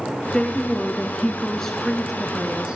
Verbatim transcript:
David Logan, he goes straight to the highest.